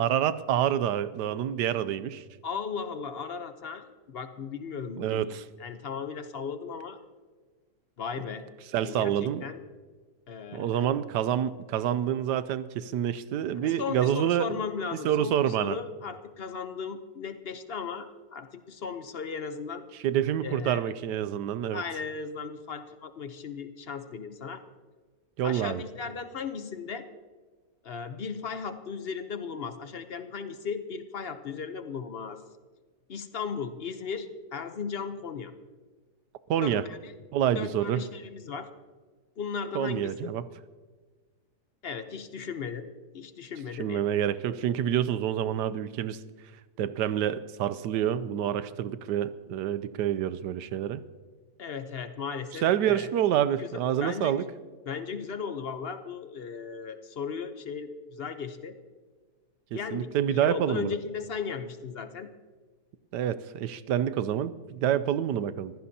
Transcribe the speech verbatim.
Ararat Ağrı Dağı, Dağı'nın diğer adıymış. Allah Allah, Ararat ha. Bak, bu bilmiyordum bu bilgiyi. Evet. Yani tamamıyla salladım ama vay be. Güzel salladım. Gerçekten e, O zaman kazan kazandığın zaten kesinleşti. Bir son bir soru gazozunu sormam bir lazım. soru Son bir sor bana. soru. Artık kazandığım netleşti ama artık bir son bir soruyu en azından Şerefimi kurtarmak e, için en azından, aynen, evet. en azından bir fark kapatmak için bir şans vereyim sana. Yolla abi. Aşağıdakilerden hangisinde e, bir fay hattı üzerinde bulunmaz? Aşağıdakilerden hangisi bir fay hattı üzerinde bulunmaz? İstanbul, İzmir, Erzincan, Konya. Konya. Tane, Kolay bir soru. Dört tane şehrimiz var. Bunlardan Konya hangisi? cevap. Evet, hiç düşünmedin. Hiç düşünmedin. Düşünmeme gerek yok. Çünkü biliyorsunuz son zamanlarda ülkemiz depremle sarsılıyor. Bunu araştırdık ve e, dikkat ediyoruz böyle şeylere. Evet evet, maalesef. Güzel bir yarışma oldu abi. Güzel. Ağzına bence, sağlık. Bence güzel oldu vallahi. Bu e, soruyu şey güzel geçti. Kesinlikle Yendik. bir daha yapalım bunu. Öncekinde sen yenmiştin zaten. Evet, eşitlendik o zaman. Bir daha yapalım bunu bakalım.